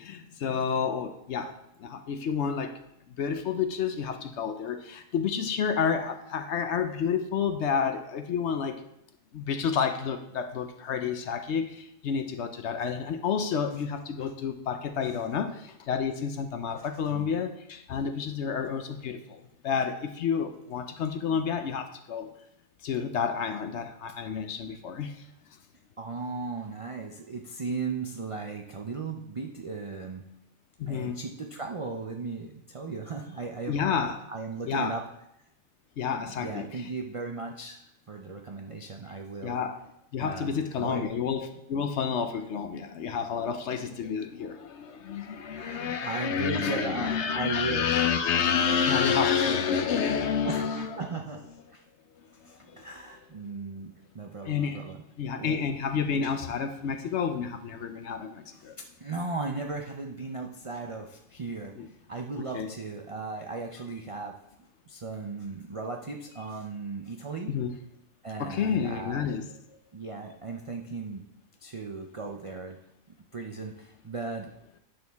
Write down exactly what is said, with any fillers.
So yeah, now if you want like beautiful beaches, you have to go there. The beaches here are are, are beautiful, but if you want like beaches like look that look paradisaic, you need to go to that island. And also you have to go to Parque Tayrona, that is in Santa Marta, Colombia, and the beaches there are also beautiful. But if you want to come to Colombia, you have to go to that island that I, I mentioned before. Oh, nice. It seems like a little bit um, uh, cheap to travel, let me tell you. I, I, am, Yeah, I am looking it yeah, up. yeah, Yeah, exactly. thank you very much for the recommendation. I will Yeah, you have to um, visit Colombia. You write. will you will fall in love with Colombia. You have a lot of places to visit here. I'm pretty sure I, I will. Yeah, you have to. Mm, no problem, And no problem. yeah, and, Well, and have you been outside of Mexico? Or you have never been out of Mexico. no, I never haven't been outside of here. I would love Okay. to. Uh, I actually have some relatives on Italy, Hmm. and Okay, uh, nice. yeah, I'm thinking to go there pretty soon. But